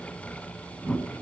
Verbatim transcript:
(no speech)